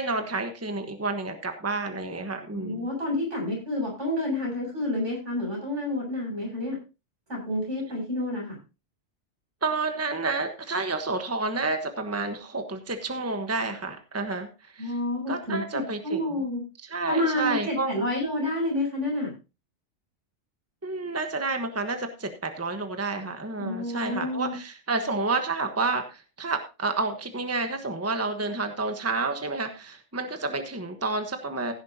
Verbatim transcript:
นอนค้างอีกคืนหนึ่ง อีกวันหนึ่งอะกลับบ้าน อะไรอย่างเงี้ยค่ะ อืม อ๋อ ตอนที่กลับนี่คือแบบต้องเดินทางทั้งคืนเลยไหมคะ เหมือนว่าต้องนั่งรถนานไหมคะเนี่ย จากกรุงเทพไปที่โน่นอะค่ะ? ตอนนั้นนะ ถ้ายโสธรน่าจะประมาณ หก หรือ เจ็ด ชั่วโมงได้อะค่ะ อะฮะ อ๋อ กห็กถนึ่งเจ็ด ชั่ไปถึง วโมง ใประมาชณ ่ เจ็ๆ กดแ็ ปดร้อย โลได้เลยไหมคะนั่นน่ะ? อืม น่าจะได้มั้งคะ น่าจะ เจ็ดแปดร้อย โลได้ค่ะ เออ อ๋ใช่ค่ะ เพราะว่า อ อ่า สมมุติว่าถ้าหากว่า ถ้า อ่า เอาคิดง่าย ๆ ถ้าสมมุติว่าเราเดินทางตอนเช้า ใช่ไหมคะ มันก็จะไปถึงตอนสักประมาณ